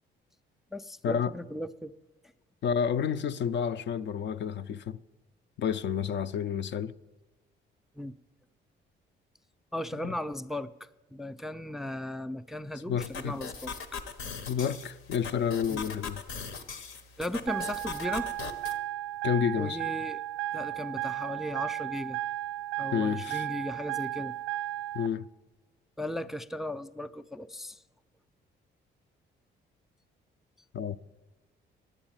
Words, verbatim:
بس ف... فالفكرة كلها في كده. فاوبريتنج سيستم بقى على شويه برمجه كده خفيفه، بايثون مثلا على سبيل المثال. مم. اه اشتغلنا على سبارك مكان آه، مكان هدوب، اشتغلنا سبارك. على سبارك. سبارك ايه الفرق بينه وبين هدوء؟ الهدوب كان مساحته كبيرة، كام جيجا مثلا؟ ودي لا ده كان بتاع حوالي عشرة جيجا او امم. عشرين جيجا حاجة زي كده. امم. فقال لك اشتغل على سبارك وخلاص. اه.